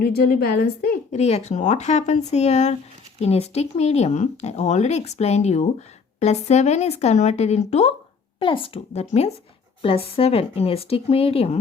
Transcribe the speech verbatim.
individually balance the reaction. What happens here? In a stick medium, I already explained you, plus seven is converted into plus two. That means plus seven in a stick medium